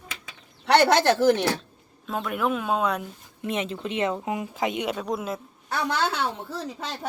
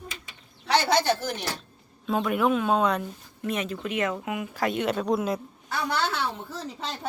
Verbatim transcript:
ไพ่ไพ่จะคืนนี่นะมองไปลงเมื่อวานเมียอยู่คนเดียวของใครเอื้อไปพุ่นเลยเอามาเห่าเมื่อคืนนี่ไพ่